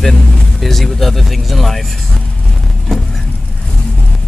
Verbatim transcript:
Been busy with other things in life.